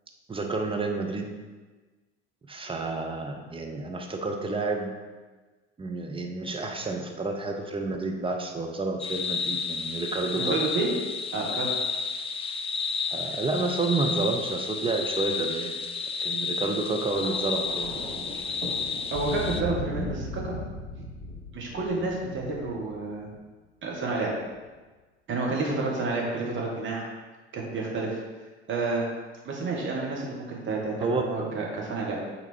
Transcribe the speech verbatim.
وذكّرنا ريال مدريد، ف يعني أنا افتكرت لاعب م يعني مش أحسن فترات حياته في ريال مدريد، بالعكس هو اتظلم في ريال مدريد، يعني ريكاردو كان الفيلم فين؟ آه كان آآ لأ مسعود ما اتظلمش، مسعود لعب شوية زمان، لكن ريكاردو كاكا هو اللي اتظلم في ريال مدريد. هو كاكا اتظلم في اليونان، بس كاكا مش كل الناس بتعتبره آه، صانع لعب. يعني هو كان ليه فترات صانع لعب وكان ليه فترات جناح، كان بيختلف. آه، بس ماشي، انا من الناس اللي ممكن تع- تعتبره ان هو هو ك- كصانع لعب.